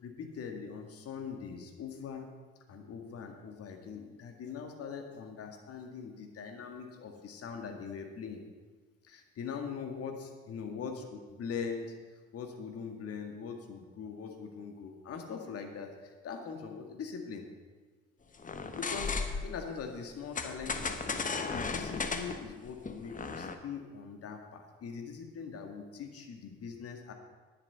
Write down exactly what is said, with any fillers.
repeatedly on Sundays over and over and over again that they now started understanding the dynamics of the sound that they were playing. They now know what you know what would blend, what wouldn't blend, what would go, what wouldn't go, and stuff like that. That comes from what? Discipline. Because in as much as the small talent is, discipline is what will make you stay on that path. It's the discipline that will teach you the business